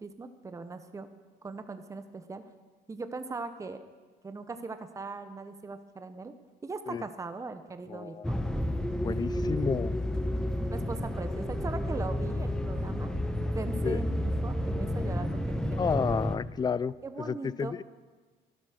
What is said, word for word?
Bismuth, pero nació con una condición especial. Y yo pensaba que, que nunca se iba a casar, nadie se iba a fijar en él. Y ya está sí. casado, el querido hijo. Buenísimo. Una esposa preciosa. ¿Sabe que lo vi en el programa? Pensé sí. en mi hijo y me hizo llorar porque dije, ah, claro. Qué bonito.